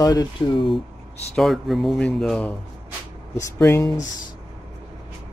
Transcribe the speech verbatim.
decided to start removing the the springs